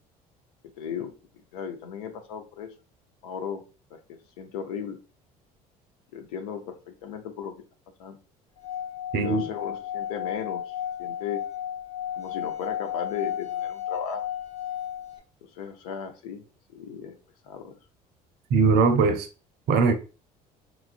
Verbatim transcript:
que te digo, y, claro, yo también he pasado por eso. Ahora, o sea, es que se siente horrible. Yo entiendo perfectamente por lo que estás pasando. Sí. Entonces uno se siente menos, se siente como si no fuera capaz de, de tener un trabajo. Entonces, o sea, sí, sí, es pesado eso. Y bro, pues, bueno,